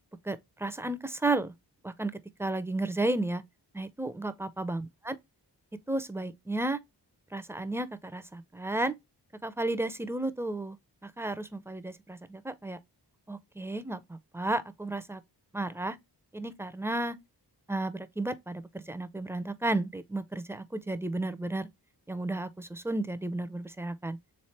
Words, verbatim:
Peke perasaan kesal, bahkan ketika lagi ngerjain ya, nah itu nggak apa-apa banget, itu sebaiknya perasaannya Kakak rasakan, Kakak validasi dulu tuh. Kakak harus memvalidasi perasaan Kakak kayak, "Oke, nggak apa-apa aku merasa marah, ini karena, eee, berakibat pada pekerjaan aku yang berantakan, ritme kerja aku jadi benar-benar yang udah aku susun jadi benar-benar berserakan.